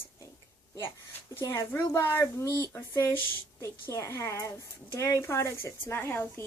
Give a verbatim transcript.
I think. Yeah. They can't have rhubarb, meat, or fish. They can't have dairy products. It's not healthy.